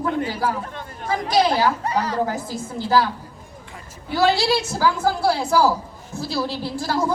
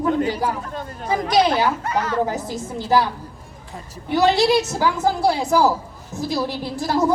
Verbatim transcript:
분들과 함께해야 만들어갈 수 있습니다. 유월 일일 지방선거에서 부디 우리 민주당 후보